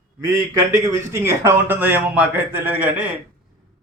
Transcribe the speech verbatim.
మీ కంటికి విజిటింగ్ ఎలా ఉంటుందో ఏమో మాకైతే తెలియదు, కానీ